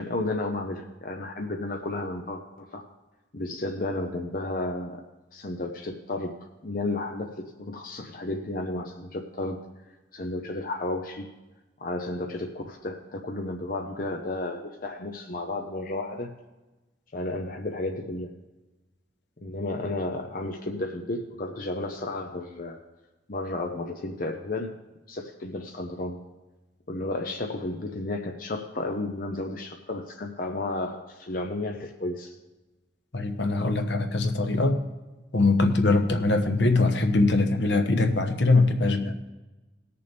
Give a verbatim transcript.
أوي إن أنا أقوم أعملها، يعني أنا أحب إن أنا أكلها من بره، بالذات بقى لو جنبها سندوتشات طرب، اللي هي المحلات اللي بتبقى متخصصة في الحاجات دي، يعني مع سندوتشات طرب وسندوتشات الحواوشي وعلى سندوتشات الكفتة، ده كله جنب بعضه كده، ده بيفتح النفس مع بعض مرة واحدة. فأنا أنا بحب الحاجات دي كلها. إنما أنا أعمل كبدة في البيت ما جربتش أعملها الصراحة غير مرة أو مرتين تقريبا، بالذات الكبدة الإسكندراني، واللي هو اشتكوا في البيت إن هي كانت شطة قوي وإن أنا مزود الشطة، بس كان طعمها في العموم يعني كانت كويسة. طيب أنا هقول لك على كذا طريقة، وممكن تجرب تعملها في البيت وهتحب أنت اللي تعملها بإيدك بعد كده ما بتبقاش جاهزة.